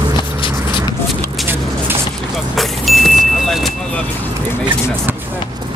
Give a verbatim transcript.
Alla ei ole